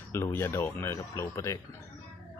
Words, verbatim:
รูยาดองเลยกับรูประเด็ก